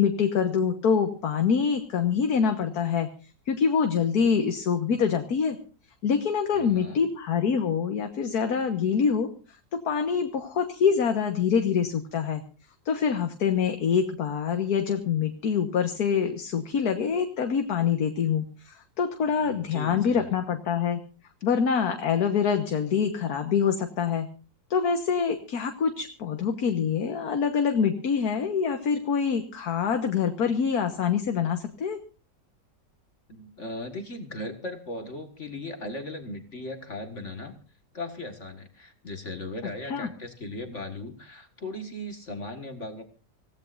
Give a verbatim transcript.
मिट्टी कर दूं तो पानी कम ही देना पड़ता है क्योंकि वो जल्दी सूख भी तो जाती है। लेकिन अगर हुँ। मिट्टी भारी हो या फिर ज्यादा गीली हो तो पानी बहुत ही ज्यादा धीरे धीरे सूखता है। तो फिर हफ्ते में एक बार या जब मिट्टी ऊपर से सूखी लगे तभी पानी देती हूँ। तो थोड़ा जी, ध्यान भी जी। रखना पड़ता है, वरना एलोवेरा जल्दी खराब भी हो सकता है। तो वैसे क्या कुछ पौधों के लिए अलग-अलग मिट्टी है या फिर कोई खाद घर पर ही आसानी से बना सकते हैं? अ, देखिए घर पर पौधों के लिए अलग-अलग मिट्टी या खाद बनाना काफ़ी आसान है। जैसे एलोवेरा या अच्छा, कैक्टस के लिए बालू, थोड़ी-सी सामान्य बागों